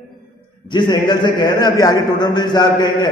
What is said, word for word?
जिस एंगल से कह रहे हैं, अभी आगे टोटल साहब कहेंगे